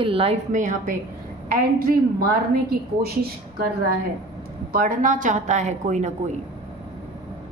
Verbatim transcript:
Life में यहाँ पे एंट्री मारने की कोशिश कर रहा है, बढ़ना चाहता है कोई ना कोई।